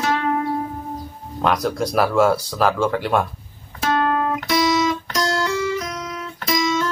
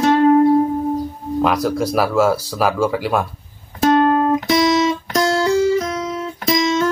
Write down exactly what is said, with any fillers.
masuk ke senar dua, senar dua fret lima.